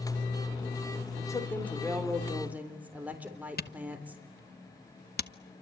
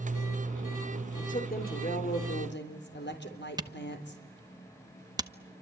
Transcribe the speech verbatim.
He took them to railroad buildings, electric light plants.